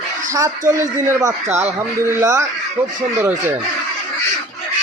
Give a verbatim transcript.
সাতচল্লিশ দিনের বাচ্চা, আলহামদুলিল্লাহ খুব সুন্দর হয়েছে।